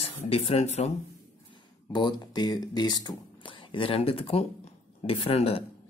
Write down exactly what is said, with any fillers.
different from both the, these two. இது ரெண்டுத்துக்கும் different